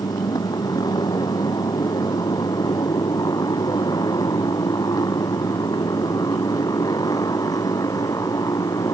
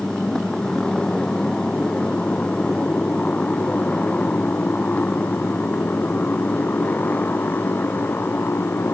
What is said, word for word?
(no speech)